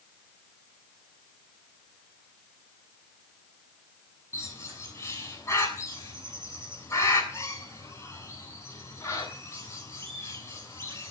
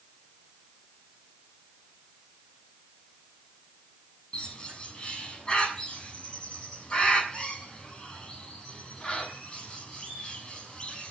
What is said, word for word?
(no speech)